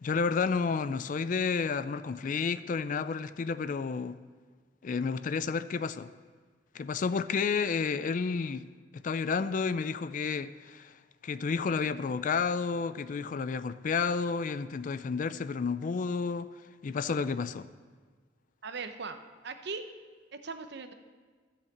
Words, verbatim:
Yo la verdad no, no soy de armar conflicto ni nada por el estilo, pero eh, me gustaría saber qué pasó. ¿Qué pasó? Porque eh, él estaba llorando y me dijo que, que tu hijo lo había provocado, que tu hijo lo había golpeado y él intentó defenderse, pero no pudo y pasó lo que pasó. A ver, Juan, aquí estamos teniendo